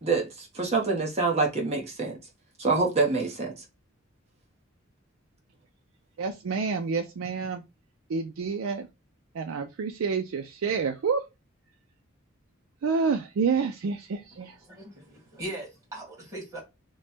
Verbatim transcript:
that's for something that sounds like it makes sense. So I hope that made sense. Yes, ma'am. Yes, ma'am. It did. And I appreciate your share. Whew. Oh, yes, yes, yes, yes. Yes, I want to say something.